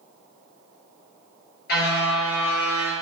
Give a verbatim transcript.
(no speech)